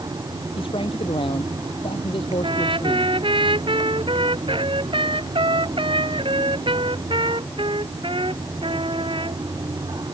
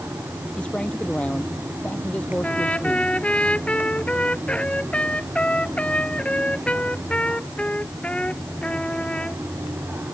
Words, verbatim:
He sprang to the ground, fastened his horse to a tree.